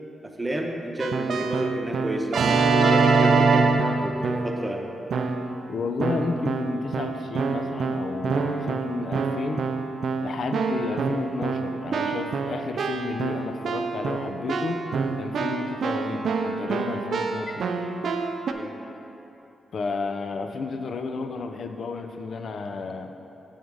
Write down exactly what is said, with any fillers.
افلام انت شايف من وجهه نظرك انها كويسه فتره يعني. والله ممكن من تسعة وتسعين مثلًا أو مثلًا من ألفين لحد ألفين واتناشر، أنا شايف آخر فيلم ليه أنا اتفرجت عليه وحبيته كان فيلم تيتا رهيبة، كان تقريبًا ألفين واتناشر. ففيلم تيتا رهيبة ده برضه أنا باحبه أوي، الفيلم ده أنا